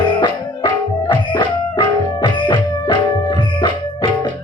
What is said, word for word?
(no speech)